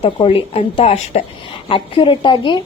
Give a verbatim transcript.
ತಕೊಳ್ಳಿ ಅಂತ ಅಷ್ಟೇ. ಅಕ್ಯುರೇಟ್ ಆಗಿ